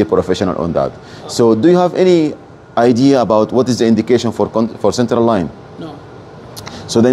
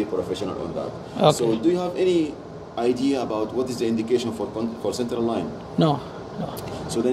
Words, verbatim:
professional on that. Okay. So do you have any idea about what is the indication for, for central line? No. So then